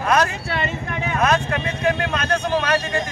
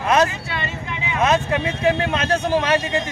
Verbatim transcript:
आज आज कमीत कमी माझ्यासमोर माहिती